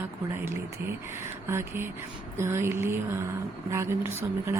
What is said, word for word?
ಕೂಡ ಇಲ್ಲಿದೆ. ಹಾಗೆ ಇಲ್ಲಿ ರಾಘವೇಂದ್ರ ಸ್ವಾಮಿಗಳ